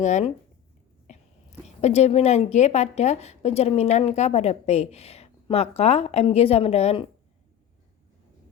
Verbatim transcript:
dengan pencerminan G pada pencerminan K pada P. Maka M G sama dengan